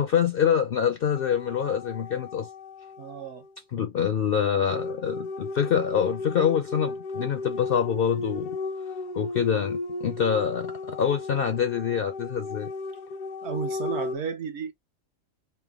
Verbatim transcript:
في أسئلة نقلتها زي من الورقة زي ما كانت أصلا. اه ال- ال- الفكرة أو الفكرة أول سنة الدنيا بتبقى صعبة برضه وكده يعني. أنت أول سنة إعدادي دي عديتها إزاي؟ اول سنه اعدادي دي